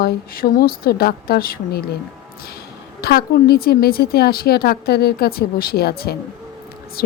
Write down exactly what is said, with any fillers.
সমস্ত ডাক্তার শুনিলেন। ঠাকুর নিচে মেঝেতে আসিয়া ডাক্তারের কাছে বসিয়াছেন।